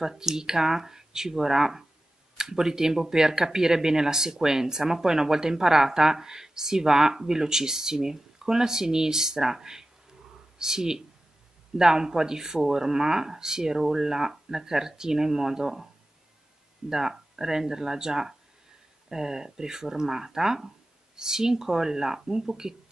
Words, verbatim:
fatica, ci vorrà un po' di tempo per capire bene la sequenza, ma poi una volta imparata si va velocissimi. Con la sinistra si dà un po' di forma, si rolla la cartina in modo da renderla già eh, preformata, si incolla un pochettino